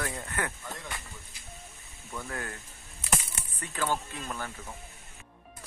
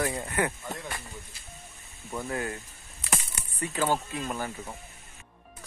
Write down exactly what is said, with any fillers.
இப்போ வந்து சீக்கிரமாக குக்கிங் பண்ணலான்னு இருக்கோம்.